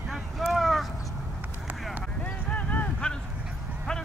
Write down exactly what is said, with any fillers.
Yes, sir.